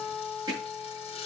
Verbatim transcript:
(no speech)